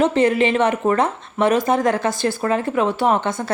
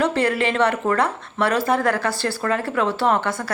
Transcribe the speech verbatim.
పేరు లేని వారు కూడా మరోసారి దరఖాస్తు చేసుకోవడానికి ప్రభుత్వం అవకాశం